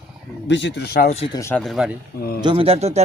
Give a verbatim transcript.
বিচিত্র শাহ ও চিত্র শাহের বাড়ি। জমিদার তো